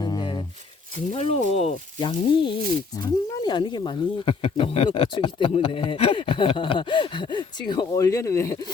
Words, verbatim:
네. 정말로 양이 장난이 아니게 많이 나오는 고추이기 때문에 지금 올여름에